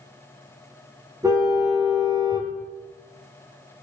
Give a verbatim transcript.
(no speech)